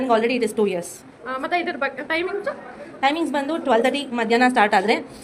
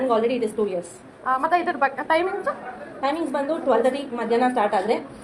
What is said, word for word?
Already it is two years. ಮತ್ತು ಇದ್ರ ಬಗ್ಗೆ ಟೈಮಿಂಗ್ಸ್ ಟೈಮಿಂಗ್ಸ್ ಬಂದು ಟ್ವೆಲ್ ತರ್ಟಿ ಮಧ್ಯಾಹ್ನ ಸ್ಟಾರ್ಟ್ ಆದರೆ